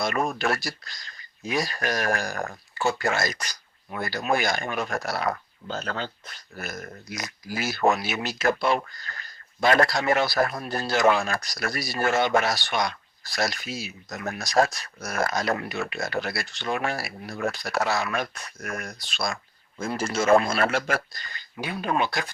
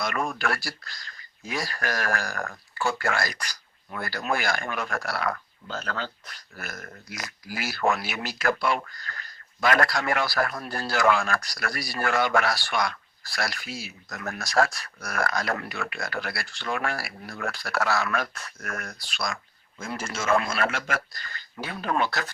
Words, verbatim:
ባሉ ድርጅት ይህ ኮፒራይት ወይ ደግሞ የአእምሮ ፈጠራ ባለመብት ሊሆን የሚገባው ባለ ካሜራው ሳይሆን ዝንጀሮዋ ናት። ስለዚህ ዝንጀሮዋ በራሷ ሰልፊ በመነሳት ዓለም እንዲወደው ያደረገችው ስለሆነ ንብረት ፈጠራ መብት እሷ ወይም ዝንጀሮዋ መሆን አለበት። እንዲሁም ደግሞ ከፍ